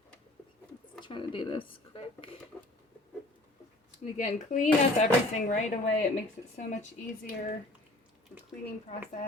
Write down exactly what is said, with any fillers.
Let's try to do this quick. And again, clean up everything right away. It makes it so much easier for the cleaning process.